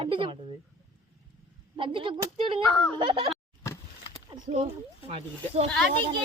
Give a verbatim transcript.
அடிச்சு அடிச்சு குத்தி விடுங்க. மாட்டிக்கிட்டேன்.